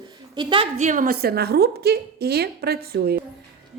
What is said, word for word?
І так ділимося на групки і працюємо.